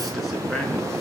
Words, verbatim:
disadvantage